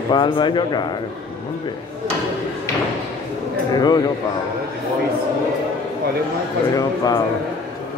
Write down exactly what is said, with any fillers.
Paulo vai jogar, vamos ver. Errou, João Paulo. Errou, João Paulo.